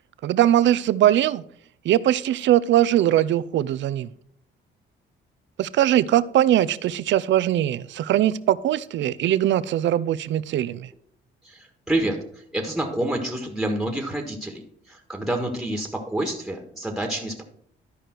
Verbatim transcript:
Когда малыш заболел, я почти все отложил ради ухода за ним. Подскажи, как понять, что сейчас важнее – сохранить спокойствие или гнаться за рабочими целями? Привет! Это знакомое чувство для многих родителей. Когда внутри есть спокойствие, задачи не